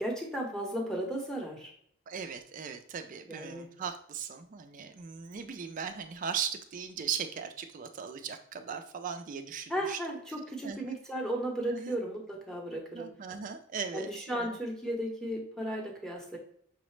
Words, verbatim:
Gerçekten fazla para da zarar. Evet, evet, tabii, böyle, Yani. haklısın. Hani, ımm, ne bileyim ben, hani, harçlık deyince şeker, çikolata alacak kadar falan diye Heh, düşünmüştüm. heh, çok Hı küçük bir hı. miktar ona bırakıyorum, mutlaka Hı bırakırım. hı. Hı hı. Yani, Evet, şu an evet. Türkiye'deki parayla kıyasla